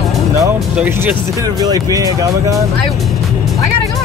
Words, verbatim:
No? So you just didn't feel like being at Comic-Con? I, I gotta go.